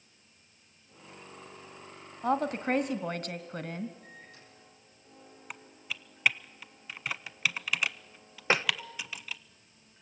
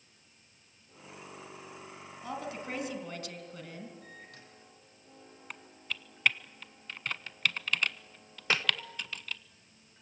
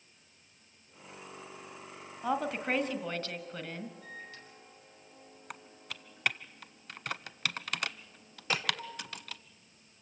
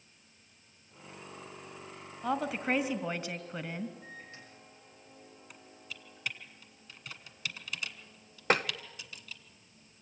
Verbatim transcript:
All but the crazy boy Jake put in.